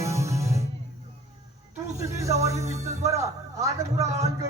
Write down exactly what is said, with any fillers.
तू city सवारी दिसतेस बरा आज पुरा आळण